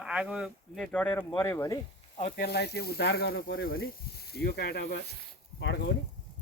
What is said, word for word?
आगोले डढेर मर्यो भने अब त्यसलाई चाहिँ उद्धार गर्नु पर्यो भने यो काँटामा अड्काउने